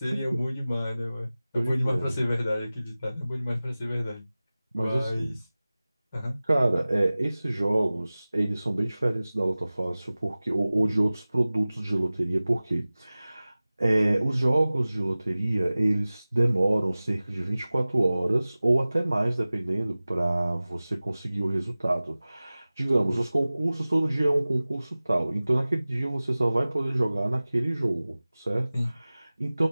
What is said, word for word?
Seria bom demais, né, mano? É bom Pois demais pra é. ser verdade, acreditar. É bom demais pra ser verdade. Mas assim, Mas. Aham. cara, é, esses jogos, eles são bem diferentes da Loto Fácil porque, ou, ou de outros produtos de loteria, por quê? É, os jogos de loteria, eles demoram cerca de vinte e quatro horas ou até mais, dependendo, para você conseguir o resultado. Digamos, os concursos, todo dia é um concurso tal. Então, naquele dia você só vai poder jogar naquele jogo, certo? Sim. Então,